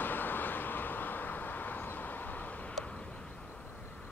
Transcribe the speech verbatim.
(no speech)